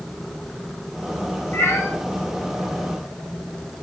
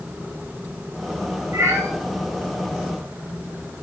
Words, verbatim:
(no speech)